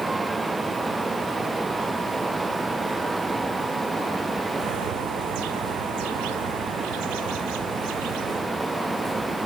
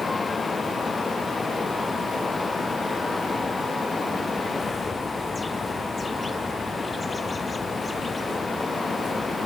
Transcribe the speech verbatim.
(no speech)